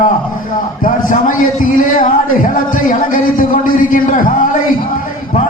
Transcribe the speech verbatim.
தற்சமயத்திலே ஆடுகளத்தை அலங்கரித்துக் கொண்டிருக்கின்ற காலை